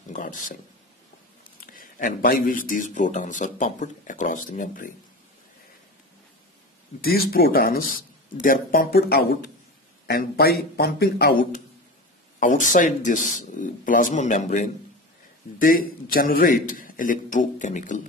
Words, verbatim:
Godsend, and by which these protons are pumped across the membrane. These protons, they are pumped out, and by pumping out outside this plasma membrane, they generate electrochemical